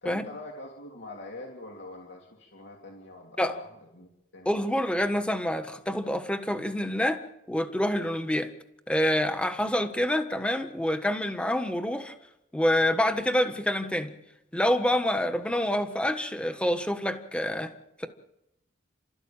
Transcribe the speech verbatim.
فاهم؟ فأنت رأيك أصلًا مع العيال والّا والّا أشوف شغلانة تانية لأ، والّا تاني؟ اصبر لغاية مثلًا ما تخ تاخد أفريقيا بإذن الله وتروح الأولمبياد، آآ حصل كده تمام وكمّل معاهم وروح، وبعد كده يبقى في كلام تاني. لو بقى ما ربنا ما وفقكش، خلاص شوف لك